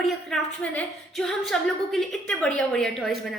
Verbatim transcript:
बढ़िया क्राफ्ट्समैन है जो हम सब लोगों के लिए इतने बढ़िया बढ़िया टॉयज बना